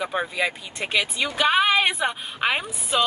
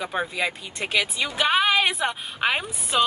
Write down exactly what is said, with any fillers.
up our V I P tickets. You guys, I'm so